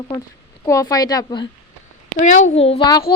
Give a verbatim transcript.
คนกลัวไฟดับอะตรงนี้โอ้โหฟ้าโค